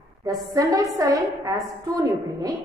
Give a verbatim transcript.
The central cell has two nuclei